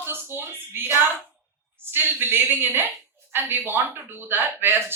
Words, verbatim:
the schools, we are still believing in it and we want to do that where